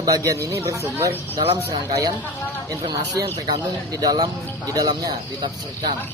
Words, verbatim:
Bagian ini bersumber dalam serangkaian informasi yang terkandung di dalam di dalamnya ditafsirkan.